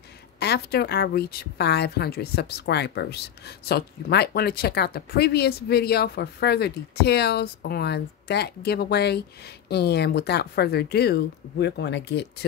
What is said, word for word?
after I reach five hundred subscribers. So you might want to check out the previous video for further details on that giveaway. And without further ado, we're going to get to